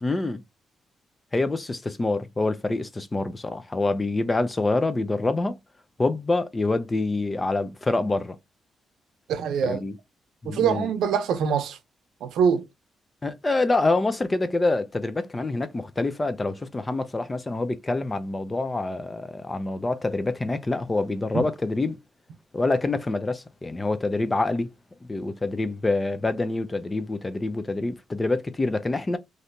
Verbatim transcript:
امم هي بص، استثمار، هو الفريق استثمار بصراحة. هو بيجيب عيال صغيرة بيدربها، هوبا يودي على فرق بره. دي حقيقة. فاهمني؟ المفروض عموما ده اللي يحصل في مصر. المفروض. آه لا، هو مصر كده كده التدريبات كمان هناك مختلفة. انت لو شفت محمد صلاح مثلا وهو بيتكلم عن موضوع آه عن موضوع التدريبات هناك، لا هو بيدربك تدريب ولا كأنك في مدرسة. يعني هو تدريب عقلي، ب- وتدريب آه، بدني، وتدريب وتدريب وتدريب تدريبات كتير. لكن احنا